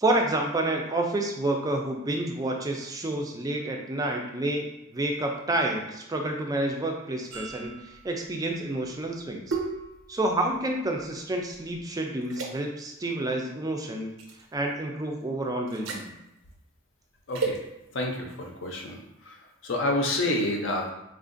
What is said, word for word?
For example, an office worker who binge watches shows late at night may wake up tired, struggle to manage workplace stress, and experience emotional swings. So, how can consistent sleep schedules help stabilize emotion and improve overall well being? Okay, thank you for the question. So I will say that